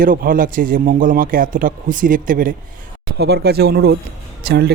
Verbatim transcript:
এরও ভালো লাগছে যে মঙ্গলা মাকে এতটা খুশি দেখতে পেরে। সবার কাছে অনুরোধ চ্যানেলটি